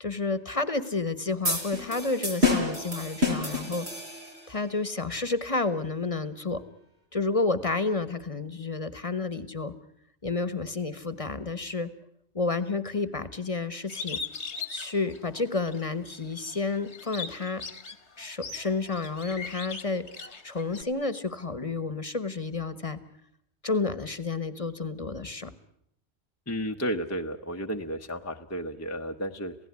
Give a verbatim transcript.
就是他对自己的计划或者他对这个项目的计划是这样，然后他就想试试看我能不能做，就如果我答应了，他可能就觉得他那里就也没有什么心理负担，但是我完全可以把这件事情去把这个难题先放在他手身上，然后让他再重新的去考虑我们是不是一定要在这么短的时间内做这么多的事儿。嗯，对的，对的，我觉得你的想法是对的，也呃但是